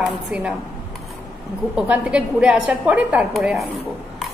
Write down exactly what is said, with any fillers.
আনছি না, ওখান থেকে ঘুরে আসার পরে তারপরে আনবো।